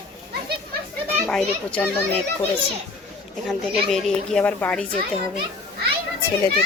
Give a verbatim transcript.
বাইরে প্রচণ্ড মেঘ করেছে। এখান থেকে বেরিয়ে গিয়ে আবার বাড়ি যেতে হবে ছেলেদের